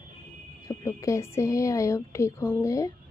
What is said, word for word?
आप लोग कैसे हैं? आई होप ठीक होंगे।